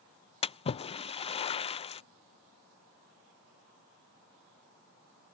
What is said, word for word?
(no speech)